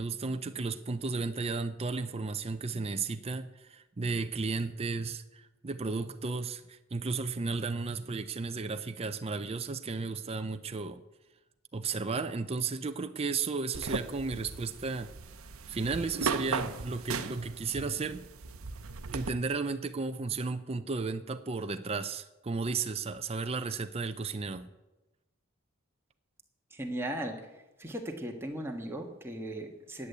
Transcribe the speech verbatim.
Me gusta mucho que los puntos de venta ya dan toda la información que se necesita de clientes, de productos, incluso al final dan unas proyecciones de gráficas maravillosas que a mí me gustaba mucho observar. Entonces yo creo que eso, eso sería como mi respuesta final, eso sería lo que, lo que quisiera hacer, entender realmente cómo funciona un punto de venta por detrás, como dices, sa- saber la receta del cocinero. Genial. Fíjate que tengo un amigo que se